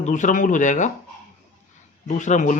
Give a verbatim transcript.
दूसरा मूल हो जाएगा, दूसरा मूल